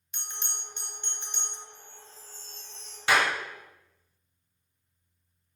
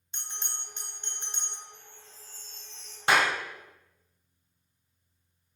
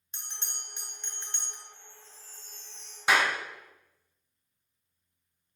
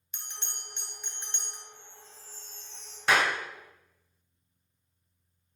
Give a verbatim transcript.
(no speech)